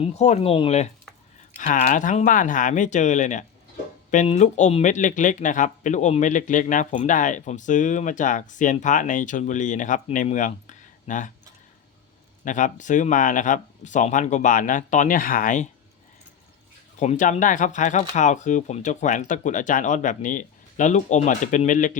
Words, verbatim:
ผมโคตรงงเลยหาทั้งบ้านหาไม่เจอเลยเนี่ยเป็นลูกอมเม็ดเล็กๆนะครับเป็นลูกอมเม็ดเล็กๆนะผมได้ผมซื้อมาจากเซียนพระในชลบุรีนะครับในเมืองนะนะครับซื้อมานะครับ สองพัน กว่าบาทนะตอนนี้หายผมจำได้ครับคล้ายครับคราวคือผมจะแขวนตะกุดอาจารย์ออสแบบนี้แล้วลูกอมอาจจะเป็นเม็ดเล็ก